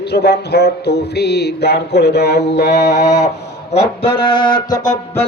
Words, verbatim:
পবিত্রবান হওয়ার তৌফিক দান করে দাও আল্লাহ। রব্বানা তাকাব্বাল